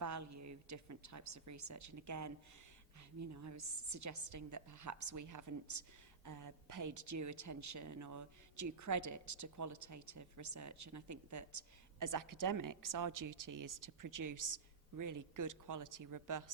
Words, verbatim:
value different types of research. And again, you know, I was suggesting that perhaps we haven't uh, paid due attention or due credit to qualitative research. And I think that as academics, our duty is to produce really good quality, robust